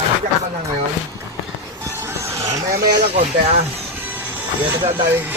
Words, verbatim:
Kaya ka ba na ngayon? Maya-maya lang konti ah. Kaya sa dahil